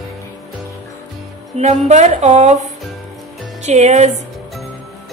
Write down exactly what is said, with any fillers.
Number of chairs